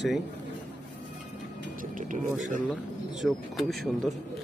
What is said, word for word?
মাশাআল্লাহ, চোখ খুবই সুন্দর।